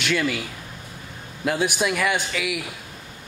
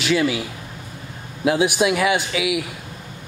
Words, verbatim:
Jimmy. Now this thing has a